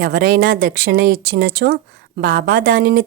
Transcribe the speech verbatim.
ఎవరైనా దక్షిణ ఇచ్చినచో బాబా దానిని